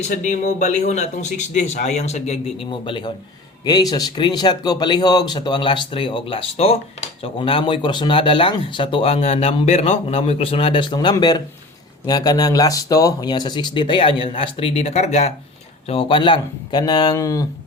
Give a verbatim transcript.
Sa di mo balihon atong six days, sayang sa gig di mo balihon. Okay, so screenshot ko palihog sa tuang last three og last two. So kung namoy kursunada lang sa tuang uh, number, no? Kung namoy kursunada sa tuang number nga kanang last two, unya sa six day tayan, yan last three day na karga. So kuan lang kanang